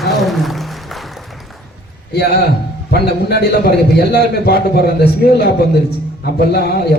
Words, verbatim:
ஐயா பண்ண முன்னாடி எல்லாம் பாருங்க, இப்ப எல்லாருமே பாட்டு பாடுற அந்த ஸ்மியூல் ஆப் வந்துருச்சு. அப்பெல்லாம்